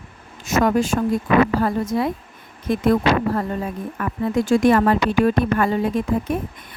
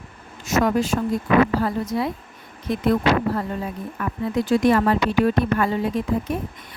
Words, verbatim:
সবের সঙ্গে খুব ভালো যায়, খেতেও খুব ভালো লাগে। আপনাদের যদি আমার ভিডিওটি ভালো লেগে থাকে